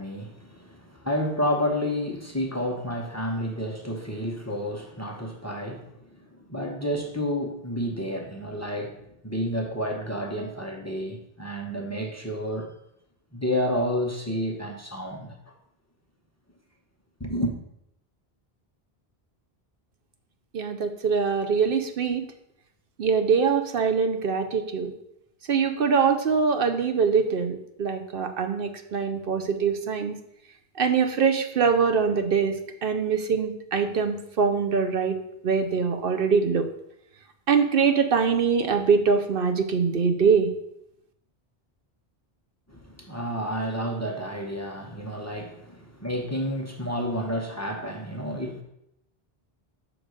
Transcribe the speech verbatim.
I would probably seek out my family just to feel close, not to spy, but just to be there, you know, like being a quiet guardian for a day and make sure they are all safe and sound. Yeah, that's uh, really sweet. A day of silent gratitude. So you could also uh, leave a little, like uh, unexplained positive signs, and a fresh flower on the desk, and missing item found uh, right where they are already looked, and create a tiny a bit of magic in their day. Uh, I love that idea, you know, like making small wonders happen, you know, it